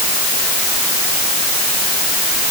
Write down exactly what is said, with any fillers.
(no speech)